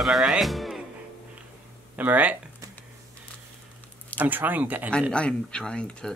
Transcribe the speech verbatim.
Am I right? Am I right? I'm trying to end I'm, it. I'm trying to